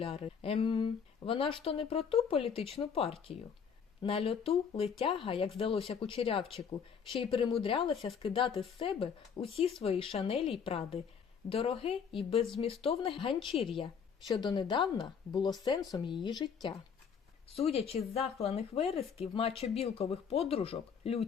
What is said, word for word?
Ем, вона ж то не про ту політичну партію. На льоту летяга, як здалося Кучерявчику, ще й примудрялася скидати з себе усі свої шанелі й пради, дороге і беззмістовне ганчір'я, що донедавна було сенсом її життя. Судячи з захланих вересків мачо-білкових подружок,